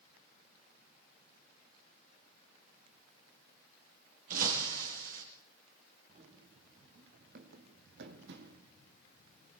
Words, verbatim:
(no speech)